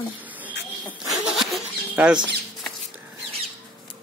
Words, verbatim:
Guys.